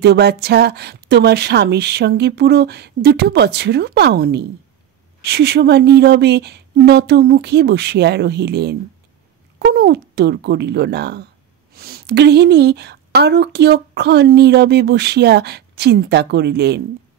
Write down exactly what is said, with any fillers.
তো বাচ্চা তোমার স্বামীর সঙ্গে পুরো দুটো বছরও পাওনি। সুষমা নীরবে নত মুখে বসিয়া রহিলেন, কোনো উত্তর করিল না। গৃহিণী আরও কিয়ক্ষণ নীরবে বসিয়া চিন্তা করিলেন।